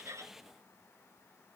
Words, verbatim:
(no speech)